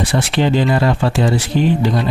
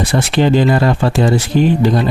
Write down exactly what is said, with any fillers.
Saskia Diana Rafatihah Rizky dengan